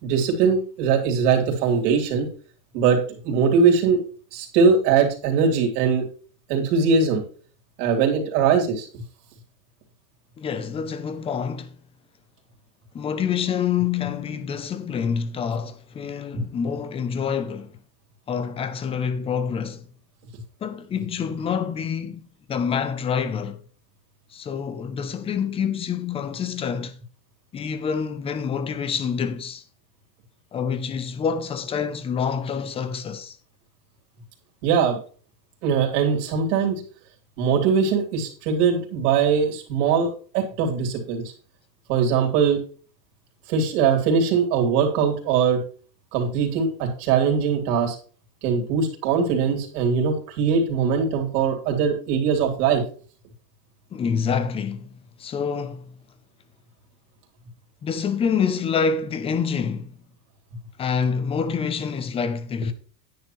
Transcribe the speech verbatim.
Discipline ri- is like the foundation, but motivation still adds energy and enthusiasm uh, when it arises. Yes, that's a good point. Motivation can be disciplined tasks feel more enjoyable or accelerate progress, but it should not be the main driver. So, discipline keeps you consistent even when motivation dips, uh, which is what sustains long term success. Yeah, uh, and sometimes motivation is triggered by small act of disciplines. For example, fish, uh, finishing a workout or completing a challenging task can boost confidence and you know create momentum for other areas of life. Exactly. So, discipline is like the engine, and motivation is like the fuel.